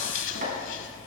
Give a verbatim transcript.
(no speech)